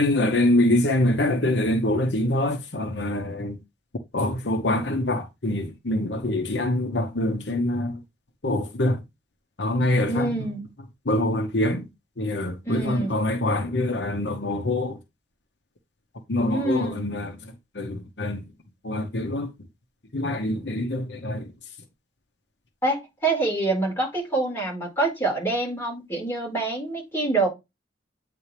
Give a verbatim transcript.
ở trên mình đi xem là các đặc trưng ở trên phố là chính thôi, còn mà có một số quán ăn vặt thì mình có thể đi ăn dọc đường trên uh, phố cũng được. Đó, ngay ở sát Ừ. bờ hồ Hoàn Kiếm thì ở cuối tuần Ừ. có mấy quán như là nộm bò khô hoặc nộm bò khô ở Ừ. gần uh, ở gần hồ Hoàn Kiếm luôn. Thứ bảy thì có thể đi được cái đấy. Thế, thế thì mình có cái khu nào mà có chợ đêm không? Kiểu như bán mấy cái đồ